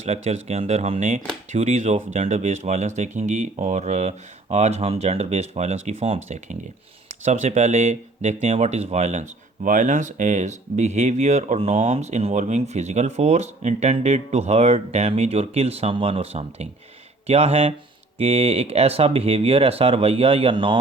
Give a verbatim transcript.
Lectures के अंदर हमने theories of gender based violence देखेंगी और आज हम जेंडर बेस्ड वायलेंस की फॉर्म्स देखेंगे। सबसे पहले देखते हैं what is violence. Violence is behaviour और norms involving physical force intended to hurt, damage और किल समवन और समथिंग। क्या है कि एक ऐसा बिहेवियर, ऐसा रवैया या नॉर्म